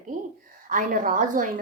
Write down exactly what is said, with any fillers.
ఆయన రాజు అయిన